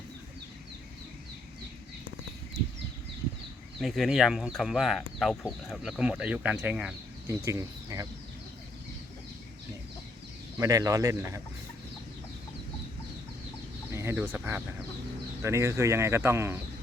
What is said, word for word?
นี่คือนิยามของคำว่าเตาผุนะครับแล้วก็หมดอายุการใช้งานจริงๆนะครับนี่ไม่ได้ล้อเล่นนะครับนี่ให้ดูสภาพนะครับตัวนี้ก็คือยังไงก็ต้อง